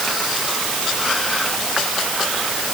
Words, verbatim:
(no speech)